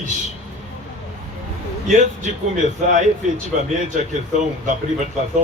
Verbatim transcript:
E antes de começar efetivamente a questão da privatização